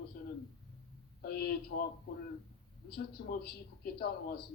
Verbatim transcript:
로서는 사회의 종합권을 무쇠틈 없이 굳게 짜놓았습니다.